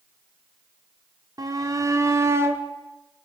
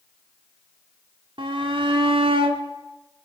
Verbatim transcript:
(no speech)